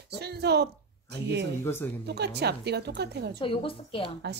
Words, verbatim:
순서 뒤에 아, 이거 써야겠네요. 똑같이 앞뒤가 똑같아가지고. 저 요거 쓸게요. 아,